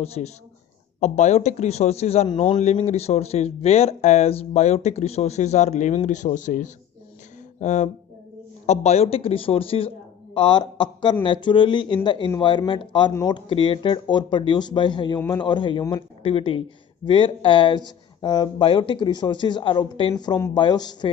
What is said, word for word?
resources. Abiotic resources are non-living resources, whereas biotic resources are living resources. Uh, abiotic resources are occur naturally in the environment, are not created or produced by human or human activity, whereas uh, biotic resources are obtained from biosphere.